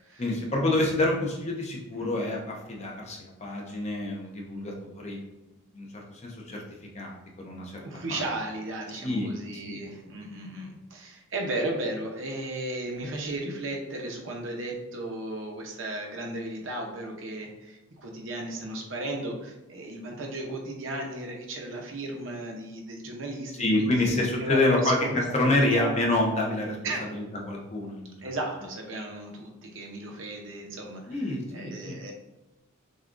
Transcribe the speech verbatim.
Quindi se proprio dovessi dare un consiglio di sicuro è affidarsi a pagine o divulgatori, in un certo senso certificati con una certa fama. Ufficiali da diciamo Sì, così. sì. Mh, mh, mh. È vero, è vero. Ehm, mi facevi riflettere su quando hai detto questa grande verità, ovvero che i quotidiani stanno sparendo, e il vantaggio ai quotidiani era che c'era la firma di dei giornalisti, Sì, quindi quindi se se scrivevano le succedeva cose qualche come castroneria stavano almeno davi la responsabilità a qualcuno in un certo esatto, senso. sapevano tutti che Emilio Fede insomma, Sì, sì, sì. ehm